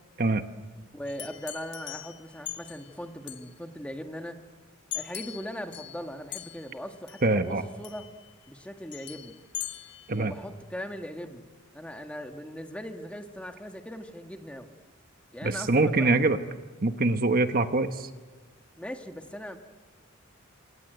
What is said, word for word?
تمام. وابدا بقى انا احط مثلا مثلا فونت بالفونت اللي يعجبني انا. الحاجات دي كلها انا بفضلها، انا بحب كده بقصده حتى بقص الصوره بالشكل اللي يعجبني. تمام. وبحط الكلام اللي يعجبني. انا انا بالنسبه لي الذكاء الاصطناعي في حاجه زي كده مش هينجدني قوي. يعني بس ممكن يعجبك، ممكن ذوقه يطلع كويس. ماشي، بس انا